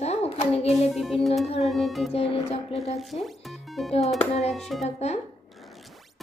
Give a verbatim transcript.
ওখানে গেলে বিভিন্ন ধরনের ডিজাইনের চকলেট আছে। এটা আপনার একশো টাকা।